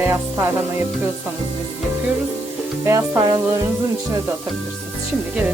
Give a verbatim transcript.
beyaz tarhana yapıyorsanız biz yapıyoruz. Beyaz tarhanalarınızın içine de atabilirsiniz. Şimdi gelelim